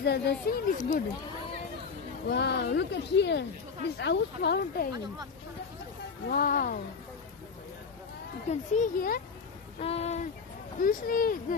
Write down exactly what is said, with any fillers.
The, the scene is good. Wow, look at here. This ice fountain. Wow. You can see here, uh, usually the